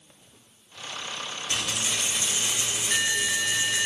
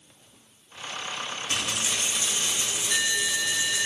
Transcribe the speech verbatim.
(no speech)